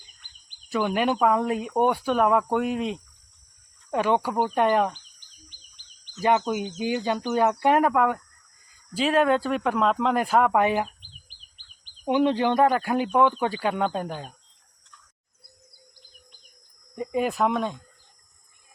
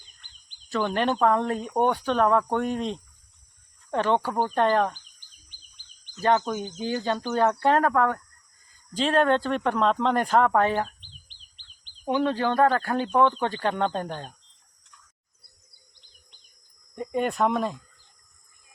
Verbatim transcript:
ਝੋਨੇ ਨੂੰ ਪਾਉਣ ਲਈ। ਉਸ ਤੋਂ ਇਲਾਵਾ ਕੋਈ ਵੀ ਰੁੱਖ ਬੂਟਾ ਆ ਜਾਂ ਕੋਈ ਜੀਵ ਜੰਤੂ ਆ, ਕਹਿਣ ਦਾ ਭਾਵ ਜਿਹਦੇ ਵਿੱਚ ਵੀ ਪਰਮਾਤਮਾ ਨੇ ਸਾਹ ਪਾਏ ਆ, ਉਹਨੂੰ ਜਿਉਂਦਾ ਰੱਖਣ ਲਈ ਬਹੁਤ ਕੁਝ ਕਰਨਾ ਪੈਂਦਾ ਆ। ਤੇ ਇਹ ਸਾਹਮਣੇ